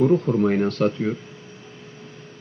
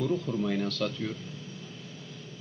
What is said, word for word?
Kuru hurmayla satıyor.